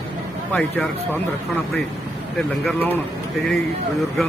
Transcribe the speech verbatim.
ਭਾਈਚਾਰਕ ਸੰਬੰਧ ਰੱਖਣ ਆਪਣੇ ਤੇ ਲੰਗਰ ਲਾਉਣ ਤੇ ਜਿਹੜੀ ਬਜ਼ੁਰਗਾਂ